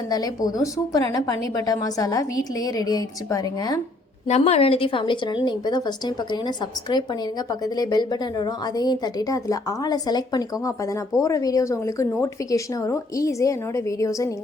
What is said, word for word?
வந்தாலே போதும், சூப்பரான பன்னீர் பட்டர் மசாலா வீட்டிலேயே ரெடி ஆகிடுச்சு பாருங்கள். நம்ம அருணநிதி ஃபேமிலி சேனல் நீங்கள் இப்போ தான் ஃபஸ்ட் டைம் பார்க்குறீங்கன்னா சப்ஸ்கிரைப் பண்ணிடுங்க. பக்கத்துலேயே பெல் பட்டன் வரும், அதையும் தட்டிட்டு அதில் ஆளை செலக்ட் பண்ணிக்கோங்க. அப்போ தான் நான் போகிற வீடியோஸ் உங்களுக்கு நோட்டிஃபிகேஷனாக வரும். ஈஸியாக என்னோடய வீடியோஸை நீங்கள்